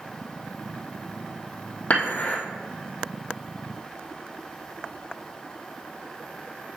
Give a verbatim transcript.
(no speech)